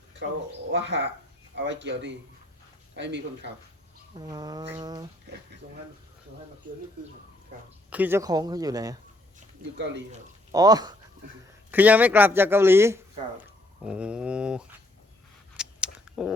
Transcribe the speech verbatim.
เขาว่าเอาไว้เกี่ยวดีไม่มีคนขับอ๋อส่งให้ส่งให้มาเกี่ยวนี่คือครับคือเจ้าของเขาอยู่ไหนอยู่เกาหลีครับอ๋อคือยังไม่กลับจากเกาหลีครับโอ้